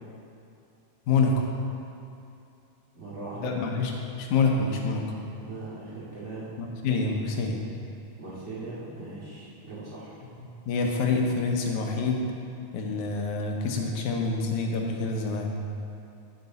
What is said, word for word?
موناكو. لا معلش، مش موناكو مش موناكو. مارسيليا مارسيليا. مارسيليا ماشي، إجابة صح. هي الفريق الفرنسي الوحيد اللي كسب الشامبيونز ليج قبل كده زمان.